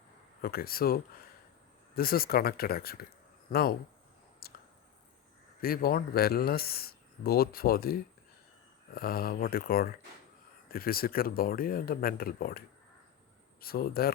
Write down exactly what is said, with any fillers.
Okay, so this is connected actually. Now, we want wellness both for the uh, what you call the physical body and the mental body. So they are